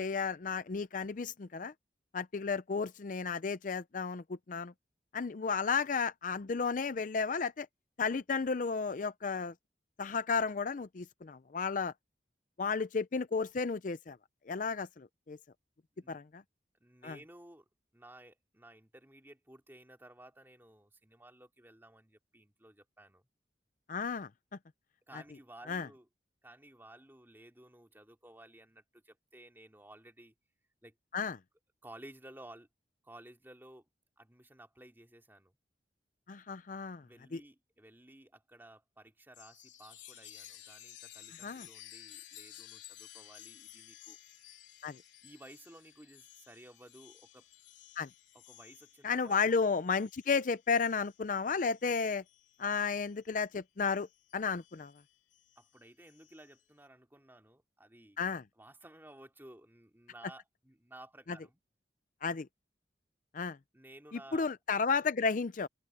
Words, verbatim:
చేయ నా నీకనిపిస్తుంది కదా! పర్టిక్యులర్ కోర్స్ నేను అదే చేద్దాం అనుకుంటున్నాను అని నువ్వు అలాగా అందులోనే వెళ్ళావా? లేతే తల్లిదండ్రులు యొక్క సహకారం గూడా నువ్వు తీసుకున్నావా? వాళ్ళ వాళ్ళు చెప్పిన కోర్సే నువ్వు చేసావా? ఎలాగసలు చేసావు వృత్తిపరంగా? ఆ! నేను నా నా ఇంటర్మీడియేట్ పూర్తి అయిన తర్వాత నేను సినిమాల్లోకి వెళ్దామని జెప్పి ఇంట్లో జెప్పాను. ఆ! కానీ అది. ఆ! వాళ్ళు కానీ వాళ్ళు లేదు నువ్వు చదువుకోవాలి అన్నట్టు చెప్తే నేను ఆల్రెడీ లైక్ ఆ! కాలేజ్‌లలో ఆల్ కాలేజ్‌లలో అడ్మిషన్ అప్లై జేసేసాను. ఆహాహా! అది. వెళ్ళి, వెళ్ళి అక్కడ పరీక్ష రాసి పాస్ కూడా అయ్యాను. కానీ ఇంకా ఆహా! తల్లిదండ్రులు ఉండి, "లేదు నువ్వు చదువుకోవాలి. ఇది నీకు అది. ఈ వయసులో నీకు ఇది సరి అవ్వదు. ఒక అది. ఒక వయసొచ్చిన కానీ తర్వాత." వాళ్ళు మంచికే చెప్పారని అనుకున్నావా? లేతే ఆహ్, ఎందుకిలా చెప్తున్నారు అని అనుకున్నావా? అప్పుడైతే ఎందుకిలా జెప్తున్నారనుకున్నాను. అది ఆ! వాస్తవమే అవ్వచ్చు. న్ నా నా అది. ప్రకారం. అది. ఆ! నేను నా ఇప్పుడు తర్వాత గ్రహించావు.